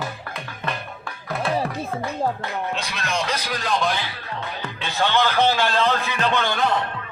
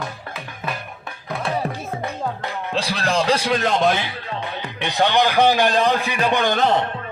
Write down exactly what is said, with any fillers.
बिस्मिल्लाह बिस्मिल्लाह भाई, ये सरवर खान अयाल सी न पढ़ो ना।